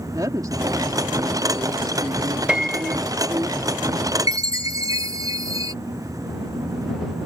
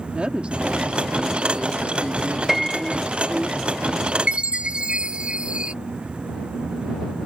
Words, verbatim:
Neredesin?